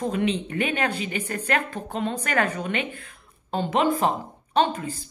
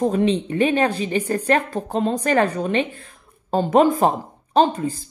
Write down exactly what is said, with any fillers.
fournit l'énergie nécessaire pour commencer la journée en bonne forme. En plus,